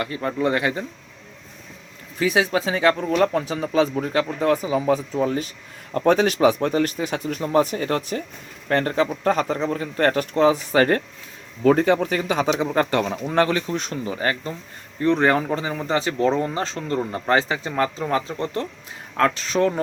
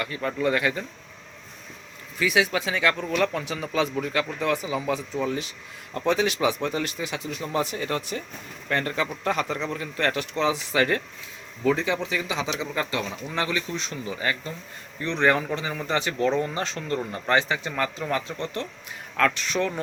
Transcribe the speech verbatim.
বাকি পার্টগুলো দেখাই দেন। ফ্রি সাইজ পাচ্ছেন এই কাপড়গুলো পঞ্চান্ন প্লাস বডির কাপড় দেওয়া আছে, লম্বা আছে চুয়াল্লিশ পঁয়তাল্লিশ প্লাস পঁয়তাল্লিশ থেকে সাতচল্লিশ লম্বা আছে। এটা হচ্ছে প্যান্টের কাপড়টা, হাতার কাপড় কিন্তু অ্যাটাচ করা আছে সাইডে, বডির কাপড় থেকে কিন্তু হাতার কাপড় কাটতে হবে না। ওন্নাগুলি খুবই সুন্দর, একদম পিওর রেয়ন কটনের মধ্যে আছে, বড় ওন্না, সুন্দর ওন্না। প্রাইস থাকছে মাত্র মাত্র কত আটশো